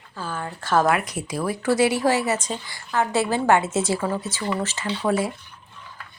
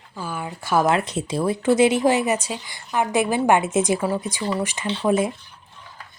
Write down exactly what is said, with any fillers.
আর খাবার খেতেও একটু দেরি হয়ে গেছে। আর দেখবেন বাড়িতে যে কোনো কিছু অনুষ্ঠান হলে